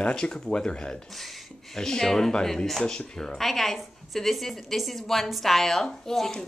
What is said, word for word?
Magic of Weatherhead, as shown by Lisa Shapiro. Hi guys. So this is this is one style. Yeah. So you can